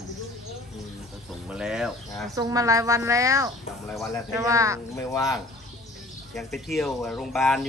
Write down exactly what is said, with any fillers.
ส่งมาแล้วส่งมาหลายวันแล้วส่งมาหลายวันแล้วแต่ยังไม่ว่างยังไปเที่ยวโรงพยาบาลอยู่